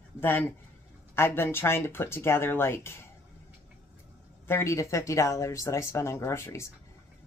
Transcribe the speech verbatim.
then I've been trying to put together like thirty to fifty dollars that I spend on groceries.